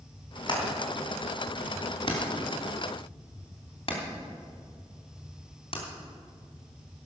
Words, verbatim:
(no speech)